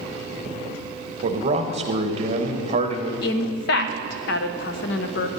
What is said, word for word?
For the rocks were again parting. In fact, added Puffin and a bird